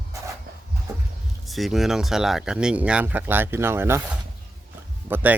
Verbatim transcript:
สีมือน้องสลากันนิ่งงามคักหลายพี่น้องเลยเนาะบ่แตก